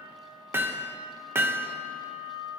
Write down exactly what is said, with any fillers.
(no speech)